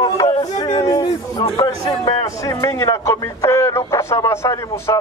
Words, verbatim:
Merci, merci mingi na comité lukusaba sali musala.